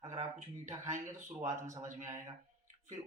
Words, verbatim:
अगर आप कुछ मीठा खाएंगे तो शुरुआत में समझ में आएगा, फिर